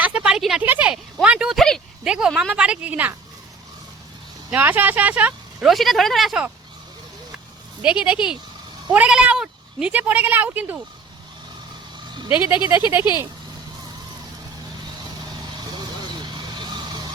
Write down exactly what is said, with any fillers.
আসতে পারি কিনা, ঠিক আছে? ওয়ান টু থ্রি, দেখবো মাম্মা পারে কিনা। আসো আসো আসো, রশিটা ধরে ধরে আসো, দেখি দেখি। পড়ে গেলে আউট, নিচে পড়ে গেলে আউট কিন্তু। দেখি দেখি দেখি দেখি